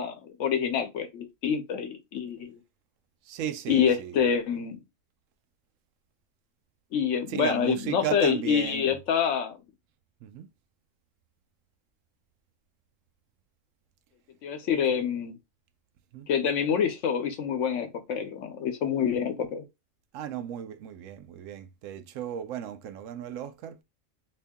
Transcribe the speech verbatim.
original, pues, distinta y... y sí, sí, y este... Sí. Y sí, bueno, y, no sé, también. Y está... Uh-huh. ¿Qué te iba a decir? Eh, uh-huh. Que Demi Moore hizo, hizo muy buen el papel, bueno, hizo muy bien el papel. Ah, no, muy, muy bien, muy bien. De hecho, bueno, aunque no ganó el Oscar,